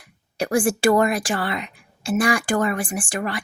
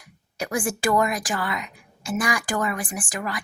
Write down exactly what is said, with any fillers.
It was a door ajar, and that door was Mister Rochester.